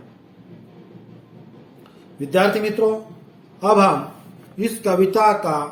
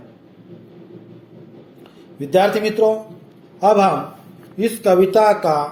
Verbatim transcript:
विद्यार्थी मित्रों, अब हम इस कविता का